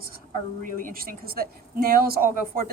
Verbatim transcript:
are really interesting because the nails all go forward.